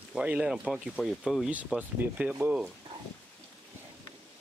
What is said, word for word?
Why you let them punk you for your food? You supposed to be a pit bull.